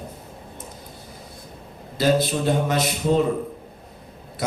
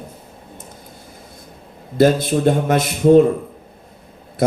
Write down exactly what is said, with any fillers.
dan sudah masyhur